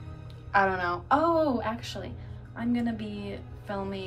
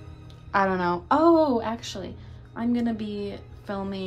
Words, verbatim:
I don't know. Oh, actually, I'm gonna be filming